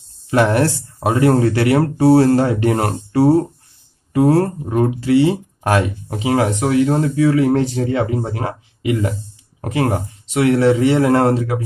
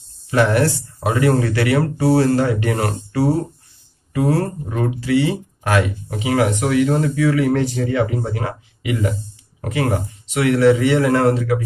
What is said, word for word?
plus already உங்களுக்கு தெரியும் two இருந்தா எப்படி வேணும் two two root three I ஓகேங்களா சோ இது வந்து purely imaginary அப்படினு பாத்தீங்கன்னா இல்ல ஓகேங்களா சோ இதுல ரியல் என்ன வந்திருக்கு